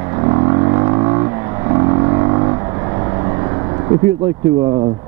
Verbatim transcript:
If you'd like to uh,